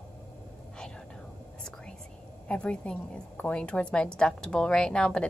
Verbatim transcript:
I don't know. It's crazy. Everything is going towards my deductible right now, but it's